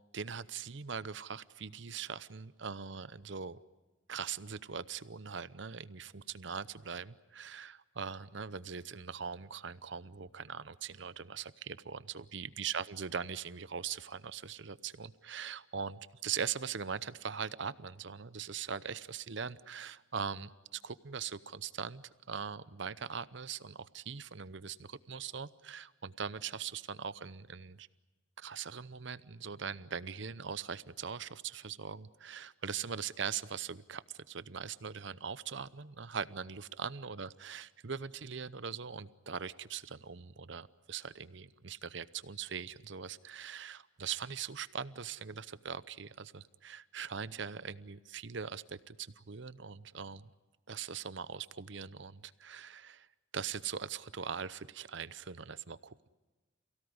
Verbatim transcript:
Den hat sie mal gefragt, wie die es schaffen, äh, in so krassen Situationen halt, ne, irgendwie funktional zu bleiben. Äh, ne, wenn sie jetzt in 'n Raum reinkommen, wo, keine Ahnung, zehn Leute massakriert wurden, so. Wie wie schaffen sie da nicht irgendwie rauszufallen aus der Situation? Und das Erste, was er gemeint hat, war halt Atmen so, ne? Das ist halt echt, was die lernen, ähm, zu gucken, dass du konstant, äh, weiter atmest und auch tief und in 'nem gewissen Rhythmus so. Und damit schaffst du's dann auch in in krasseren Momenten, so dein dein Gehirn ausreichend mit Sauerstoff zu versorgen, weil das ist immer das Erste, was so gekappt wird. So, die meisten Leute hören auf zu atmen, ne, halten dann die Luft an oder hyperventilieren oder so und dadurch kippst du dann um oder bist halt irgendwie nicht mehr reaktionsfähig und so was. Und das fand ich so spannend, dass ich dann gedacht habe: „Ja, okay, also scheint ja irgendwie viele Aspekte zu berühren und, ähm, lass das doch mal ausprobieren und das jetzt so als Ritual für dich einführen und einfach mal gucken.“